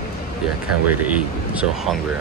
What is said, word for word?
Yeah, can't wait to eat. I'm so hungry.